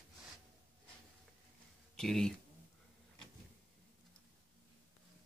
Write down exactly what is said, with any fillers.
Judy.